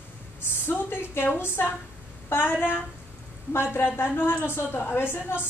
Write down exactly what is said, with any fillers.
sutil que usa para maltratarnos a nosotros. A veces nos